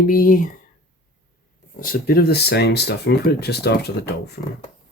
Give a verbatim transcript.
Maybe it's a bit of the same stuff. I'm going to put it just after the dolphin.